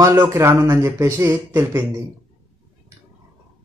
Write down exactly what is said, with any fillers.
అమల్లోకి రానుందని చెప్పేసి తెలిపింది.